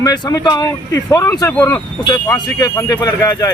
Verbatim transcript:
मैं समझता हूँ कि फौरन से फौरन उसे फांसी के फंदे पर लटकाया जाए।